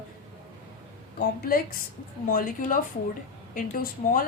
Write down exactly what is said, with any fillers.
complex molecular food into small